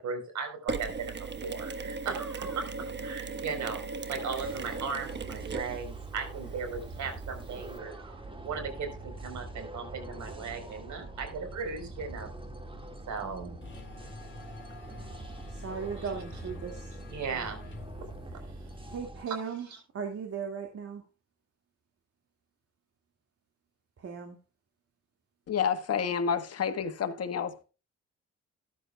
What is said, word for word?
bruises. I look like I've been in the war. You know, like all over my arms, my legs. I can barely tap something, or one of the kids can come up and bump into my leg, and uh, I get a bruise, you know. So. Sorry you're going through this. Yeah. Hey Pam, are you there right now? Pam? Yes, I am. I was typing something else.